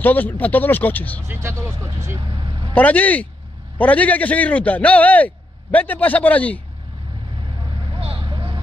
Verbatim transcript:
Todos, para todos los coches. Sí, para todos los coches, sí. Por allí, por allí que hay que seguir ruta. No, eh, vete, pasa por allí.